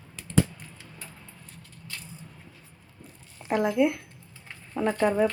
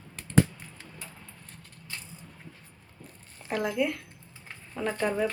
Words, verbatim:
అలాగే మన కరివేపాకు